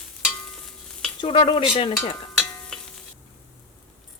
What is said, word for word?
ചൂടോട് കൂടിയിട്ട് തന്നെ ചേർക്കാം.